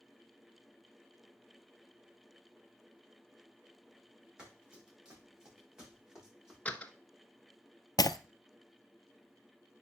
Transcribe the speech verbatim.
(no speech)